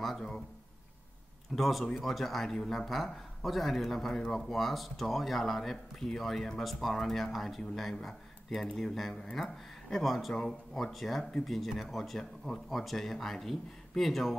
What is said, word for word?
မှာကျွန်တော် dot ဆိုပြီး object id ကိုလမ်းဖတ် object id ကိုလမ်းဖတ်ပြီးတော့ was dot ရလာတဲ့ perms parent ရဲ့ id ကိုလမ်းပြဒီ id လေးကိုလမ်းပြနော်အဲ့ကောင်ကျွန်တော် object ပြုပြင်ခြင်းတဲ့ object object ရဲ့ id ပြီးရင်ကျွန်တော်